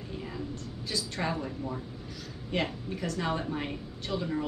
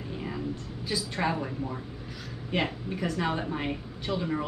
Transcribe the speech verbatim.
and just traveling more. Yeah, because now that my children are